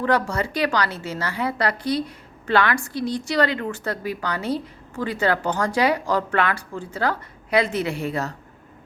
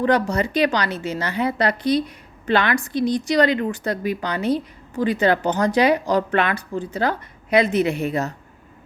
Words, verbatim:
पूरा भर के पानी देना है ताकि प्लांट्स की नीचे वाली रूट्स तक भी पानी पूरी तरह पहुंच जाए और प्लांट्स पूरी तरह हेल्दी रहेगा।